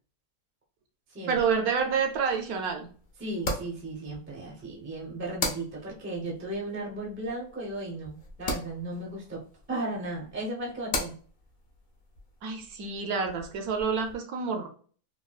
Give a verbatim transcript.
Pero Siempre. verde, verde tradicional. Sí, sí, sí, siempre así, bien verdecito, porque yo tuve un árbol blanco y hoy no, la verdad no me gustó para nada. Ese fue el que boté. Ay, sí, la verdad es que solo blanco es como